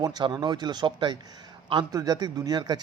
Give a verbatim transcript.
ছাড়ানো হয়েছিল সবটাই আন্তর্জাতিক দুনিয়ার কাছে